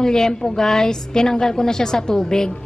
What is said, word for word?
Liempo guys, tinanggal ko na siya sa tubig.